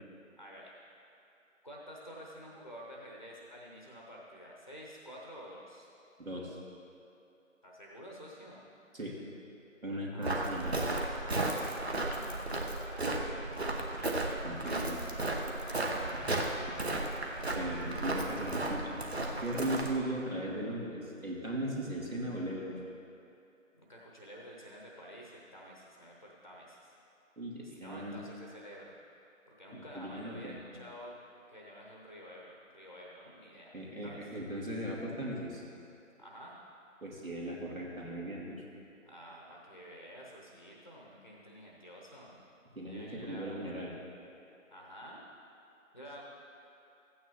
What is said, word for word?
Hágale. ¿Cuántas torres tiene un jugador de ajedrez al inicio de una partida? ¿Seis, cuatro o dos? Dos. ¿Estás seguro, socio? Sí. Una en cada esquina. El Támesis, el Sena o el Ebro. Nunca escuché el Ebro, el Sena es de París, el Támesis, me voy por el Támesis. Uy, este no, entonces es el Ebro. Porque nunca había escuchado que haya un río Ebro, río Ebro, ni idea. Eh, eh, entonces era por Támesis. Ajá. Pues sí, es la correcta, muy bien. Ah, para que veas, socito, qué inteligentioso. Tiene mucho que ver con el Ajá. O sea,